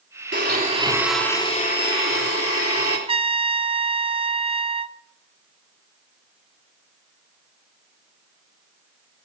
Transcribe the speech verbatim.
(no speech)